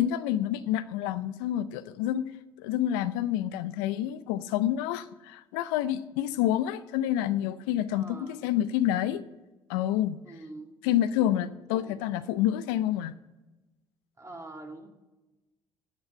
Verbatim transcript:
cho mình nó bị nặng lòng, xong rồi, kiểu, tự dưng tự dưng làm cho mình cảm thấy cuộc sống nó nó hơi bị đi xuống ấy, cho nên là nhiều khi là chồng tôi không Ờ. thích xem mấy phim đấy. Ừ, Ừm. phim đấy thường là tôi thấy toàn là phụ nữ xem không à. Ờ, đúng.